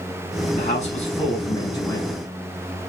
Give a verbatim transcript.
The house was full from end to end.